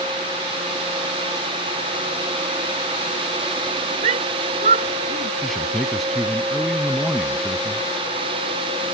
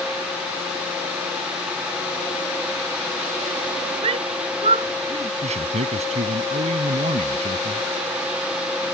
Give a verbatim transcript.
You should take us to them early in the morning, Jeffrey.